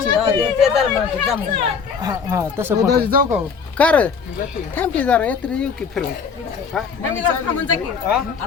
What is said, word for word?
हा हा तसं पण. जाऊ का का रे थांब की जरा यात्रे येऊ की फिरून.